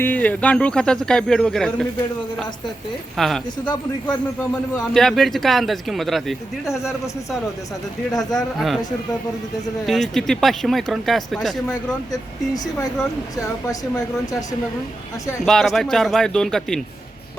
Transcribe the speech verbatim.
गांडूळ खताचं काय बेड वगैरे आहे? बेड वगैरे असतात ते ते सुद्धा आपण रिक्वायरमेंट प्रमाणे. त्या बेडची काय अंदाज किंमत राहते? दीड हजार पासून चालू होते साधा दीड हजार अठराशे रुपयापर्यंत त्याचं. किती पाचशे मायक्रॉन काय असतं? पाचशे मायक्रॉन ते तीनशे मायक्रॉन पाचशे मायक्रॉन चारशे मायक्रॉन असे. बारा बाय चार बाय दोन का तीन